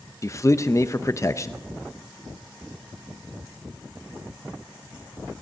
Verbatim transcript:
She flew to me for protection.